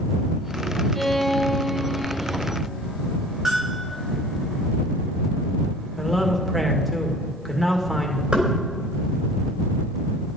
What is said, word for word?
Her love of prayer, too, could now find